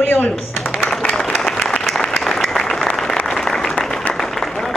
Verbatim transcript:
Olhos.